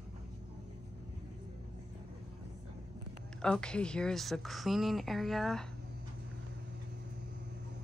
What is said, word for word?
Okay, here's the cleaning area.